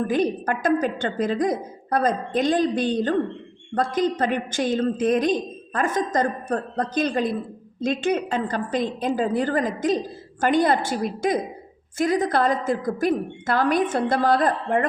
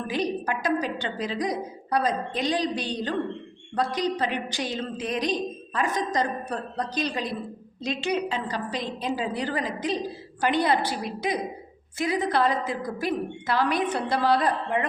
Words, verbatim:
மூன்றில் பட்டம் பெற்ற பிறகு அவர் எல் எல் பியிலும் வக்கீல் பரீட்சையிலும் தேறி அரசு தரப்பு வக்கீல்களின் லிட்டில் அண்ட் கம்பெனி என்ற நிறுவனத்தில் பணியாற்றிவிட்டு சிறிது காலத்திற்கு பின் தாமே சொந்தமாக வழ